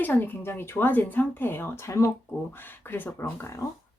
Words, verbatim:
컨디션이 굉장히 좋아진 상태예요. 잘 먹고. 그래서 그런가요?